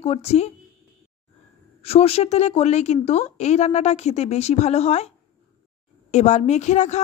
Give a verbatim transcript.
করছি। সর্ষের তেলে করলেই কিন্তু এই রান্নাটা খেতে বেশি ভালো হয়। এবার মেখে রাখা